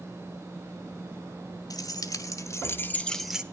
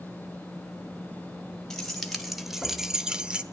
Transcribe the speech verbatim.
(no speech)